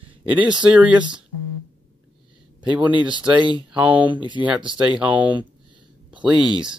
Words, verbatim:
It is serious. People need to stay home if you have to stay home. Please